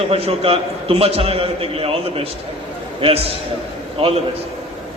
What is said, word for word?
ಅಶೋಕ ತುಂಬಾ ಚೆನ್ನಾಗಾಗುತ್ತೆ. All the best. S, all the best.